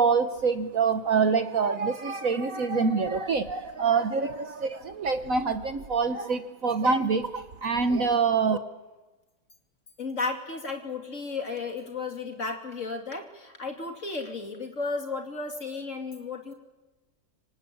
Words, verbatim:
all sick. Uh, uh, like uh, this is rainy season here. Okay, uh, during this season, like my husband falls sick for one week, and uh, In that case, I totally, uh, it was very bad to hear that. I totally agree because what you are saying and what you